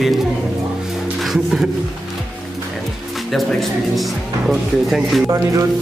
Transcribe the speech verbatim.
And that's my experience. Okay, thank you.